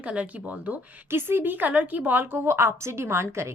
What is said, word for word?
Colour की ball दो, किसी भी कलर की बॉल को वो आपसे डिमांड करे।